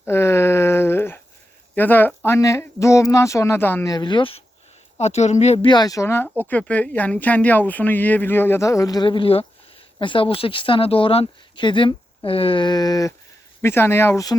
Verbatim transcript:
Ee, ya da anne doğumdan sonra da anlayabiliyor. Atıyorum bir, bir ay sonra o köpeği yani kendi yavrusunu yiyebiliyor ya da öldürebiliyor. Mesela bu sekiz tane doğuran kedim ee, bir tane yavrusunu